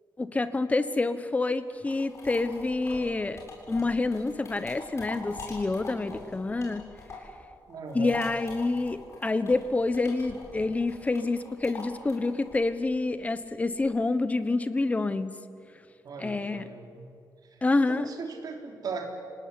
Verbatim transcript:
O que aconteceu foi que teve uma renúncia, parece, né, do CEO da Americana. E Aham. aí aí depois ele ele fez isso, porque ele descobriu que teve ess esse rombo de vinte bilhões. Olha que Eh legal. Então, Aham. isso que eu ia te perguntar